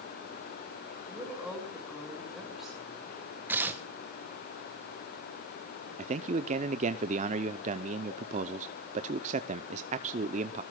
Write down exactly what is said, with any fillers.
I thank you again and again for the honor you have done me in your proposals, but to accept them is absolutely impossible.